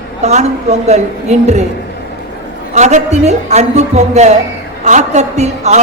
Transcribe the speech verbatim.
காணும் பொங்கல் இன்று. அகத்தினில் அன்பு பொங்க, ஆக்கத்தில்